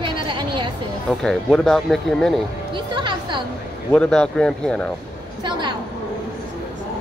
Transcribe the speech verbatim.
Ran out of N E S's. Okay, what about Mickey and Minnie? We still have some. What about Grand Piano? Sold out.